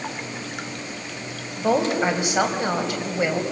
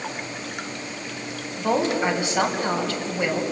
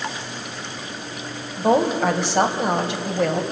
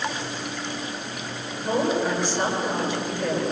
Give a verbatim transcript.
Both are the self-knowledge, will,